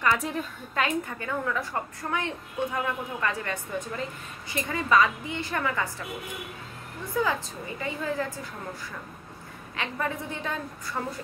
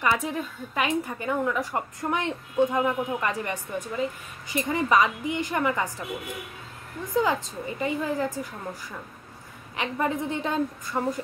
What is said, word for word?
কাজের টাইম থাকে না, ওনারা সব সময় কোথাও না কোথাও কাজে ব্যস্ত আছে, মানে সেখানে বাদ দিয়ে এসে আমার কাজটা করবে, বুঝতে পারছো? এটাই হয়ে যাচ্ছে সমস্যা। একবারে যদি এটা সমস্যা